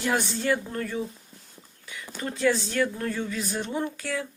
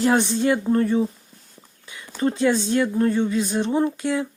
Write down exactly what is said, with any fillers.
Я з'єдную, тут я з'єдную візерунки